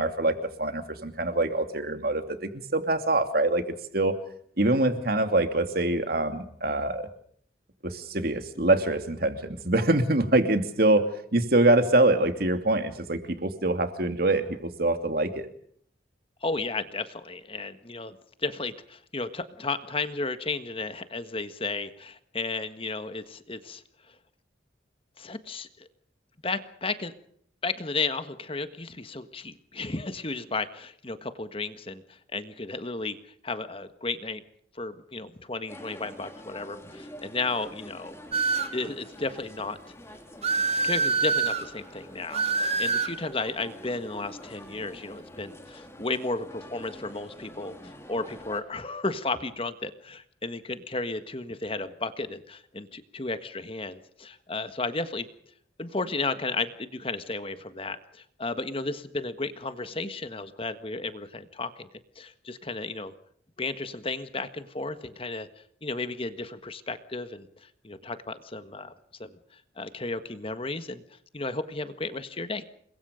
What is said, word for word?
or for like the fun or for some kind of like ulterior motive that they can still pass off, right? Like it's still, even with kind of like, let's say, um, uh, lascivious, lecherous intentions, then like it's still, you still got to sell it. Like to your point, it's just like people still have to enjoy it. People still have to like it. Oh yeah, definitely, and you know, definitely, you know, t- t- times are changing, a- as they say, and you know, it's it's such back back in back in the day, and also karaoke used to be so cheap because you would just buy, you know, a couple of drinks and and you could literally have a, a great night for you know twenty twenty five bucks, whatever. And now, you know, it, it's definitely not. Karaoke is definitely not the same thing now. And the few times I, I've been in the last ten years, you know, it's been way more of a performance for most people, or people are, are sloppy drunk that, and they couldn't carry a tune if they had a bucket and, and two, two extra hands. Uh, so I definitely, unfortunately now I kind of, I do kind of stay away from that. Uh, but, you know, this has been a great conversation. I was glad we were able to kind of talk and just kind of, you know, banter some things back and forth and kind of, you know, maybe get a different perspective and, you know, talk about some, uh, some uh, karaoke memories. And, you know, I hope you have a great rest of your day.